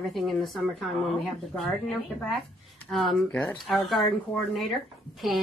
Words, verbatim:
Everything in the summertime when we have the garden out the back. Um, Good. Our garden coordinator can